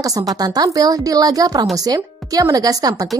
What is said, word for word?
kesempatan tampil di laga pramusim, ia menegaskan penting